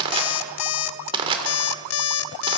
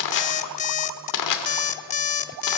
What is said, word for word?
(no speech)